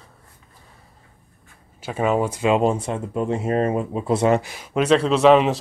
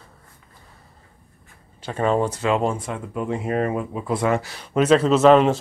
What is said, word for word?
Checking out what's available inside the building here and what, what goes on. What exactly goes on in this